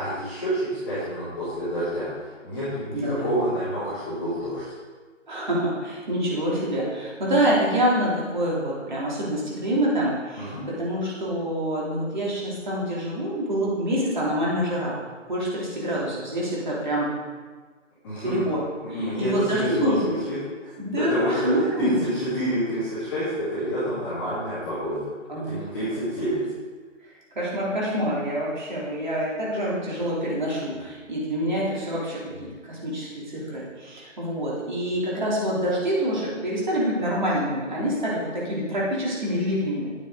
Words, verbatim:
А еще через пять минут после дождя нет никакого намека, что был дождь. Ничего себе. Ну да, это явно такое вот прям особенности климата, Мгм. потому что, ну, вот я сейчас там, где живу, было месяц, а аномальная жара, больше тридцати градусов. Здесь это прям Мгм. перебор. И Мне вот дожди смешно тоже. звучит, Да. потому что тридцать четыре тридцать шесть это летом нормальная погода. Это не Ага. тридцать девять. Кошмар, кошмар. Я вообще, ну, я и так жару тяжело переношу, и для меня это все вообще какие-то космические цифры. Вот. И как раз вот дожди тоже перестали быть нормальными, они стали вот такими тропическими ливнями.